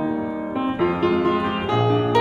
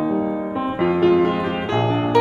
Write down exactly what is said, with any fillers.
(no speech)